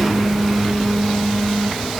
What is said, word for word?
(no speech)